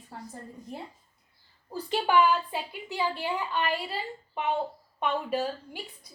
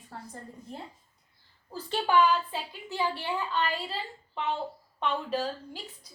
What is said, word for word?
इसका आंसर लिख दिया है। उसके बाद सेकंड दिया गया है आयरन पाउडर मिक्स्ड